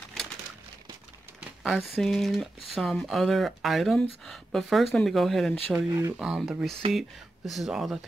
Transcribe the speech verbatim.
I've seen some other items, but first let me go ahead and show you um, the receipt. This is all the